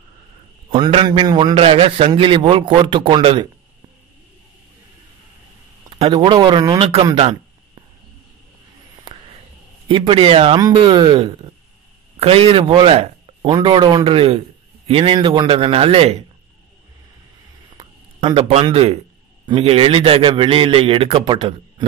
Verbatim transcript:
ஒன்றன் பின் ஒன்றாக சங்கிலி போல் கோர்த்து கொண்டது. அது கூட ஒரு நுணுக்கம்தான். இப்படி அம்பு கயிறு போல ஒன்றோடு ஒன்று இணைந்து கொண்டதனாலே அந்த பந்து மிக எளிதாக வெளியிலே எடுக்கப்பட்டது.